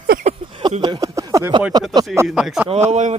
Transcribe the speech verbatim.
Report ko to si Inags. Kawawa naman